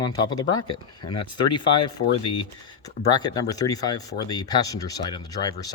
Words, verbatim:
on top of the bracket, and that's thirty-five for the bracket number thirty-five for the passenger side on the driver's side.